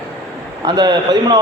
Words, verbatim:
அந்த பதிமூணாவது